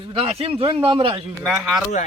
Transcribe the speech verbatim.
રાશિમ જોઈને નામ રાખ્યું ના સારું